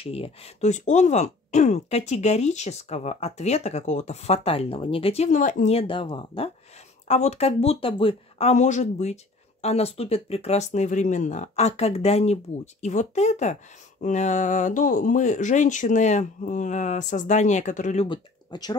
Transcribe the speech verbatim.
То есть он вам категорического ответа какого-то фатального, негативного не давал, да? А вот как будто бы, а может быть, а наступят прекрасные времена, а когда-нибудь. И вот это, э, ну, мы, женщины, э, создания, которые любят очаровывать,